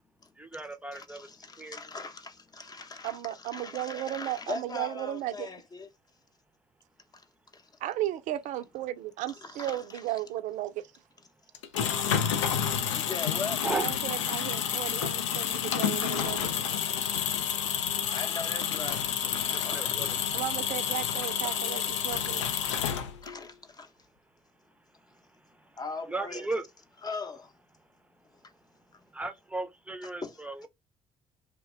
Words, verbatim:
You got about another ten. I'm a, I'm a young little nugget. I'm a young little nugget. I don't even care if I'm forty. I'm still the young little nugget. Yeah, well, I don't care if I'm forty. I'm still the young little nugget. I know that's right. Mama said black don't talk unless you're smoking. Oh, look. Oh. I smoked cigarettes for a